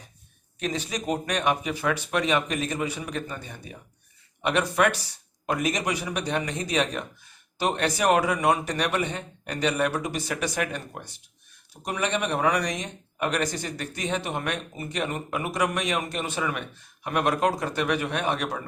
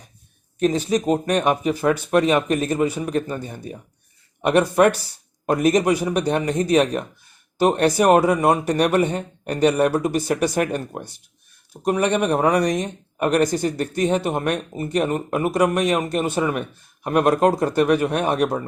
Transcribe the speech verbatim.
कि Nestle court ने आपके फैक्ट्स पर या आपके लीगल पोजीशन पर कितना ध्यान दिया। अगर फैक्ट्स और लीगल पोजीशन पर ध्यान नहीं दिया गया तो ऐसे ऑर्डर नॉन टेनेबल हैं and they are liable to be set aside in quest. तो कुल मिला के हमें घबराना नहीं है। अगर ऐसी चीज़ दिखती है तो हमें उनके अनु अनुक्रम में या उनके अनुसरण में हमें वर्कआउट करते हुए जो है आगे बढ़ना